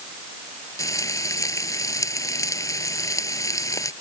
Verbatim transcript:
(no speech)